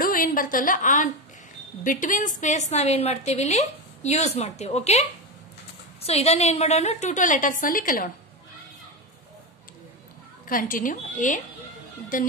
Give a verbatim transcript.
ಏನ್ ಬರ್ತಲ್ಲ ಆ ಬಿಟ್ವೀನ್ ಸ್ಪೇಸ್ ನಾವೇನ್ ಮಾಡ್ತೀವಿ ಇಲ್ಲಿ ಯೂಸ್ ಮಾಡ್ತೀವಿ. ಓಕೆ, ಸೊ ಇದನ್ನ ಏನ್ ಮಾಡೋಣ, ಟು ಟು ಲೆಟರ್ಸ್ ನಲ್ಲಿ ಕಲಿಯೋಣ. ಕಂಟಿನ್ಯೂ. A the